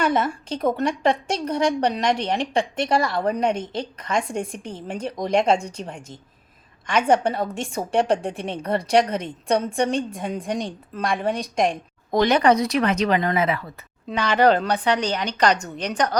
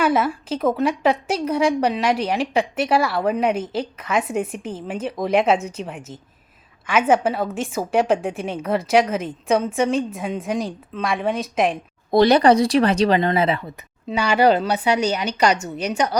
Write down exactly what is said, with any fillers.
आला की कोकणात प्रत्येक घरात बनणारी आणि प्रत्येकाला आवडणारी एक खास रेसिपी म्हणजे ओल्या काजूची भाजी. आज आपण अगदी सोप्या पद्धतीने घरच्या घरी चमचमीत झणझणीत मालवणी स्टाईल ओल्या काजूची भाजी बनवणार आहोत. नारळ, मसाले आणि काजू यांचा